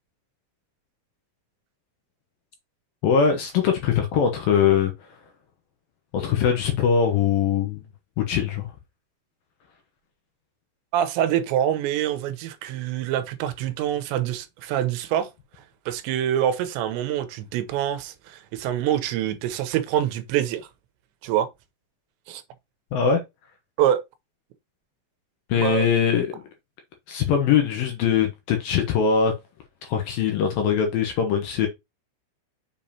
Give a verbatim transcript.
Ouais, sinon toi tu préfères quoi entre, euh, entre faire du sport ou, ou chill, genre? Ah, ça dépend, mais on va dire que la plupart du temps, faire du, faire du sport, parce que en fait, c'est un moment où tu te dépenses et c'est un moment où tu t'es censé prendre du plaisir, tu vois? Ah ouais? Ouais. Ouais. Mais c'est pas mieux juste de d'être chez toi, tranquille, en train de regarder, je sais pas moi, tu sais.